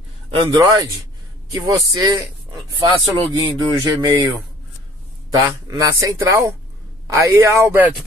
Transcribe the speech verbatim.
Android, que você faça o login do Gmail, tá? Na central. Aí, Alberto,